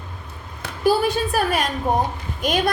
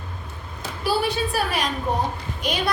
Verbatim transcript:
two machines ఉన్నాయి అనుకో, ఏ